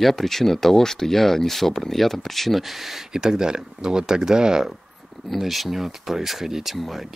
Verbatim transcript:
Я причина того, что я не собранный, я там причина и так далее. Вот тогда начнет происходить магия.